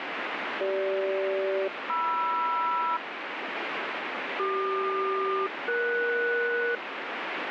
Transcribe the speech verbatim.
(no speech)